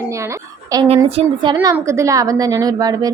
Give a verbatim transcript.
തന്നെയാണ്. എങ്ങനെ ചിന്തിച്ചാലും നമുക്കിത് ലാഭം തന്നെയാണ്. ഒരുപാട് പേര്